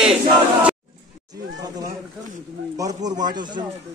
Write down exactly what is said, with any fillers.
भरपूर वाट